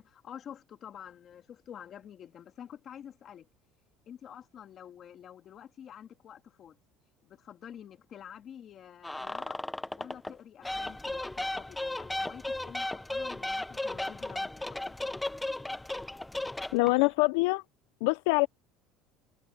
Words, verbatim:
اه شفته طبعا، شفته وعجبني جدا. بس انا كنت عايزه اسالك، انت اصلا لو لو دلوقتي عندك وقت فاضي بتفضلي انك تلعبي آه، رياضه ولا تقري افلام في الوقت الفاضي ده؟ هوايتك ايه المفضله اللي ممكن تعمليها لو انت فاضيه؟ لو انا فاضية، بصي على